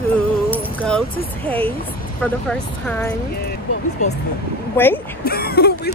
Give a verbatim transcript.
to go to Taste for the first time. Yeah. What we supposed to do? Wait. we